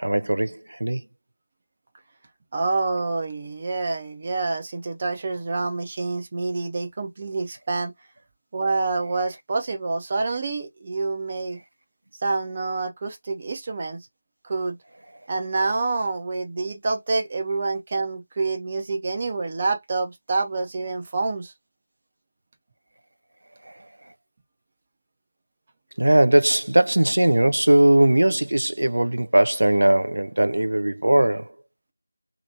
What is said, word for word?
Am I correct, Andy? Oh yeah, yeah. Synthesizers, drum machines, MIDI, they completely expand what was possible. Suddenly you make sound no acoustic instruments could. And now with digital tech everyone can create music anywhere. Laptops, tablets, even phones. Yeah, that's that's insane, you know. So music is evolving faster now than ever before.